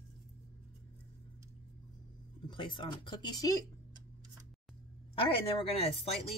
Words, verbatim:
and place on the cookie sheet. All right, and then we're gonna slightly